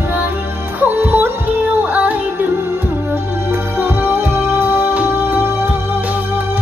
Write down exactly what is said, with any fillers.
không muốn yêu ai đừng